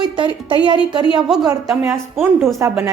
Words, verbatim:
તૈયારી કર્યા વગર તમે આ સ્પૂન ઢોસા બનાવી